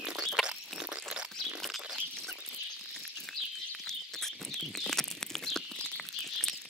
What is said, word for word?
(no speech)